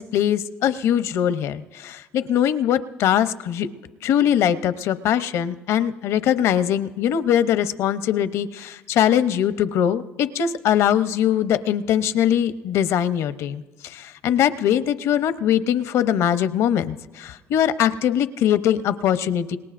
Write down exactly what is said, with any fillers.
plays a huge role here. Like knowing what task re- truly light ups your passion and recognizing, you know, where the responsibility challenge you to grow, it just allows you the intentionally design your day. And that way that you are not waiting for the magic moments. You are actively creating opportunity